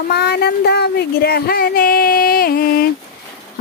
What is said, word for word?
പരമാനന്ദ വിഗ്രഹനേ